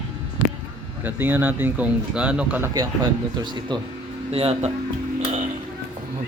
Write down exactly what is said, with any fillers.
Kaya tingnan natin kung gaano kalaki ang five meters ito. Ito yata. Uh,